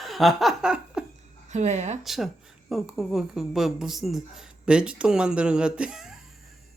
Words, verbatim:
왜요? 참, 어, 그거, 그, 뭐, 무슨, 메주똥 만드는 것 같아.